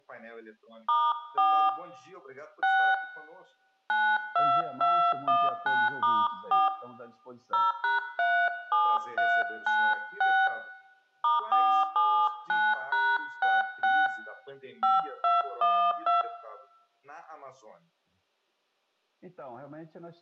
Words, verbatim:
painel eletrônico. Deputado, bom dia, obrigado por estar aqui conosco. Bom dia, Márcio, bom dia a todos os ouvintes aí, estamos à disposição. Prazer receber o senhor aqui, deputado. Quais os impactos da crise, da pandemia do coronavírus, deputado, na Amazônia? Então, realmente nós